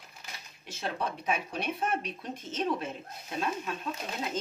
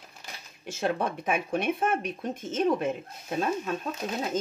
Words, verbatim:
الشربات بتاع الكنافه بيكون تقيل وبارد. تمام. هنحط هنا ايه